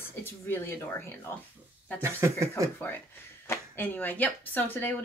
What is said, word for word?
It's really a door handle. That's our secret code for it. Anyway, yep. So today we'll